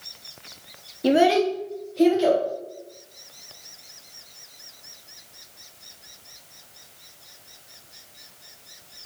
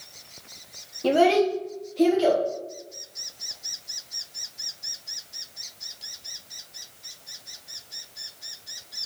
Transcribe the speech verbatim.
You ready? Here we go.